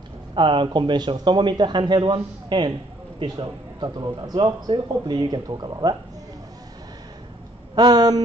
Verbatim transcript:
uh, conventional thermometer handheld one and digital data logger as well. So hopefully you can talk about that. Um,